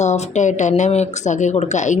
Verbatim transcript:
സോഫ്റ്റായിട്ട് തന്നെ മിക്സാക്കി കൊടുക്കുക.